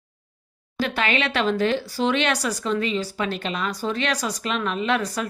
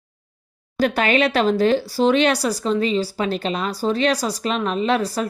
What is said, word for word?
இந்த தைலத்தை வந்து சொரியாசிஸ்க்கு வந்து யூஸ் பண்ணிக்கலாம். சொரியாசிஸ்க்குலாம் நல்ல ரிசல்ட்